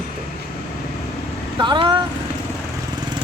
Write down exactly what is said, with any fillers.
তারা